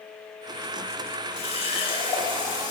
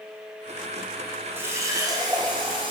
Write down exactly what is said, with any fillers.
(no speech)